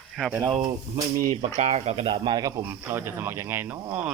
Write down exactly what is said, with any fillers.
แต่เราไม่มีปากกากับกระดาษมาครับผมเราจะสมัครยังไงเนาะ